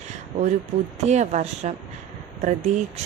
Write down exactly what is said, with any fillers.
ഒരു പുതിയ വർഷം പ്രതീക്ഷ